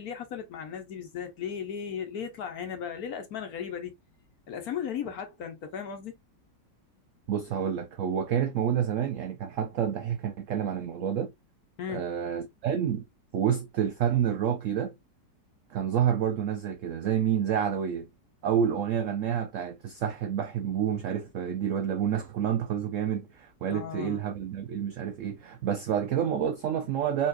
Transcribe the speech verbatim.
ليه حصلت مع الناس دي بالذات؟ ليه ليه ليه يطلع عنبه؟ ليه الاسماء الغريبه دي؟ الاسامي غريبه حتى، انت فاهم قصدي؟ بص هقول لك، هو كانت موجودة زمان يعني، كان حتى الدحيح كان بيتكلم عن الموضوع ده. امم. آه زمان في وسط الفن الراقي ده كان ظهر برضو ناس زي كده، زي مين؟ زي عدوية. أول أغنية غناها بتاعت الصح تبحي بأبوه مش عارف ادي الواد لأبوه، الناس كلها انتقدته جامد وقالت ايه اه. الهبل ده، ايه اللي مش عارف ايه. بس بعد كده الموضوع اتصنف إن هو ده